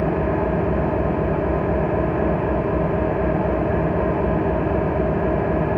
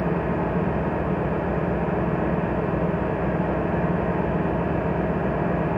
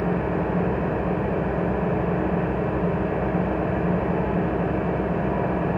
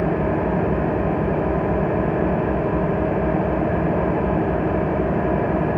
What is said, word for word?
(no speech)